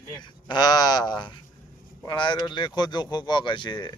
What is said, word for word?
હા પણ આ લેખો જોખો કોક હશે.